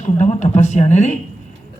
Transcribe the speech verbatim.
చేసుకుంటామో తపస్య అనేది